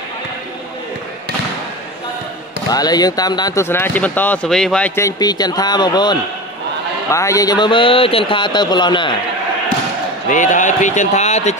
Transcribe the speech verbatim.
và lấy dương tam đan tu sna chỉ bên to svi vai trên pi chân tha một vốn ba dương cho mơ mơ chân tha tơ bò nè vì thay pi chân tha thì